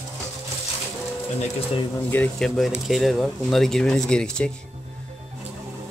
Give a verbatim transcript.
Örnek göstermem gereken böyle keyler var. Bunları girmeniz gerekecek.